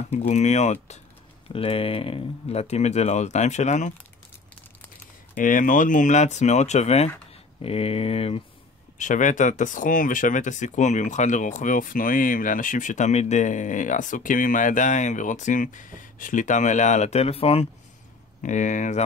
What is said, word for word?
גומיות להתאים את זה לאוזניים שלנו. מאוד מומלץ, מאוד שווה. שווה את הסכום ושווה את הסיכון, במיוחד לרוכבי אופנועים, לאנשים שתמיד עסוקים עם הידיים ורוצים שליטה מלאה על הטלפון. זה